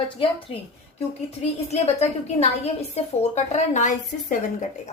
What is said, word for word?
बच गया थ्री, क्योंकि थ्री इसलिए बचा क्योंकि ना ये इससे फोर कट रहा है ना इससे सेवन कटेगा।